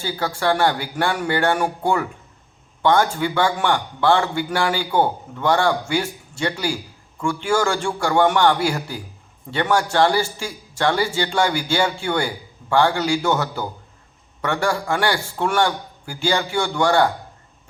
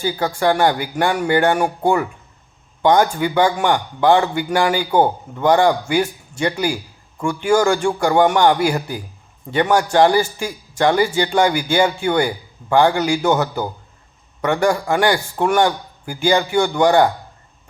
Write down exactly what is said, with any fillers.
કક્ષાના વિજ્ઞાન મેળાનું કુલ પાંચ વિભાગમાં બાળ વૈજ્ઞાનિકો દ્વારા વીસ જેટલી કૃતિઓ રજૂ કરવામાં આવી હતી, જેમાં ચાલીસથી ચાલીસ જેટલા વિદ્યાર્થીઓએ ભાગ લીધો હતો. પ્રદર્શન અને સ્કૂલના વિદ્યાર્થીઓ દ્વારા